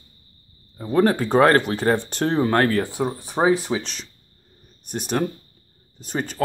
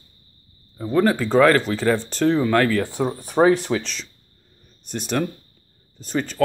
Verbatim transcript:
And wouldn't it be great if we could have two or maybe a th three switch system to switch